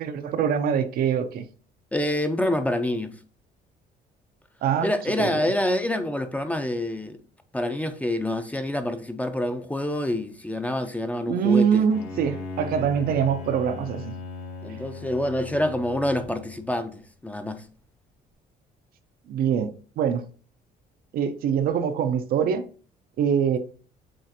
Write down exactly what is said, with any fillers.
Pero era programa de qué o qué. Eh, un programa para niños. Ah, Era, era, chévere. era, eran como los programas de, para niños que los hacían ir a participar por algún juego y si ganaban, se ganaban un juguete. Mm, sí, acá también teníamos programas así. Entonces, bueno, yo era como uno de los participantes, nada más. Bien, bueno, eh, siguiendo como con mi historia, eh,